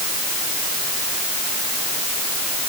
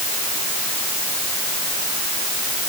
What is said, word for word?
(no speech)